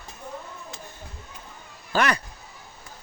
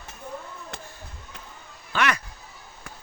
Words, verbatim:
Ha?